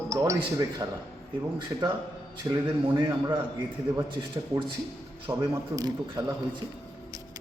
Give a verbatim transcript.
দল হিসেবে খেলা, এবং সেটা ছেলেদের মনে আমরা গেঁথে দেওয়ার চেষ্টা করছি। সবে মাত্র দুটো খেলা হয়েছে।